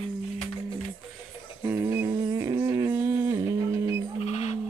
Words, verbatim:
Mm-hmm.